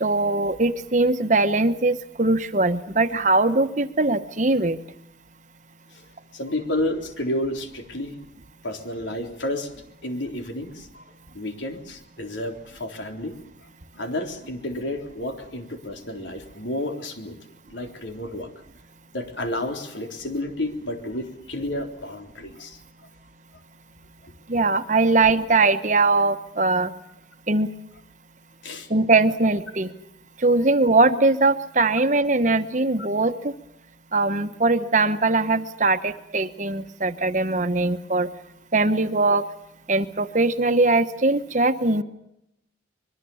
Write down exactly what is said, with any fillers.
So it seems balance is crucial, but how do people achieve it? Some people schedule strictly personal life first in the evenings, weekends reserved for family. Others integrate work into personal life more smoothly, like remote work that allows flexibility but with clear boundaries. Yeah, I like the idea of uh, in- intentionality, choosing what deserves time and energy in both. Um, for example, I have started taking Saturday morning for family walks, and professionally, I still check in